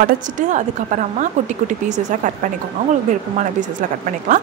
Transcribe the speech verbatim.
உடைச்சிட்டு அதுக்கப்புறமா குட்டி குட்டி பீசஸாக கட் பண்ணிக்கோங்க. உங்களுக்கு விருப்பமான பீசஸில் கட் பண்ணிக்கலாம்.